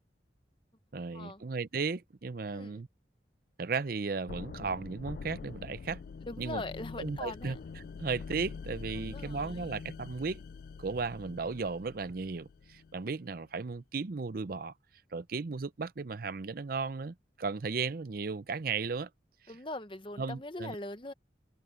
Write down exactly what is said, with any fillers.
Rồi Ờ. cũng hơi tiếc, nhưng mà, Ừm. ừm, thật ra thì, ờ, vẫn còn những món khác để mà đãi khách, Đúng nhưng mà rồi, là vẫn nó hơi còn á. nó hơi tiếc, tại vì cái món đó là cái tâm huyết của ba mình đổ dồn rất là nhiều. Bạn biết nào là phải mua kiếm mua đuôi bò, rồi kiếm mua thuốc bắc để mà hầm cho nó ngon nữa, cần thời gian rất là nhiều, cả ngày luôn á. Đúng rồi, mình phải dồn Hôm tâm huyết rất ờ. là lớn luôn.